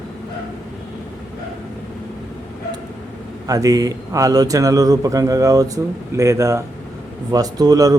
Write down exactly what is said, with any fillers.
అది ఆలోచనల రూపకంగా కావచ్చు, లేదా వస్తువుల